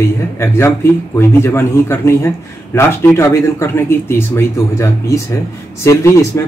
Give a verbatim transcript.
है। एग्जाम फी कोई भी जमा नहीं करनी है। लास्ट डेट आवेदन करने की तीस मई दो हज़ार बीस है। सैलरी इसमें